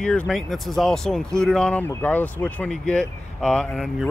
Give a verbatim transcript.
Years maintenance is also included on them, regardless of which one you get, uh, and then your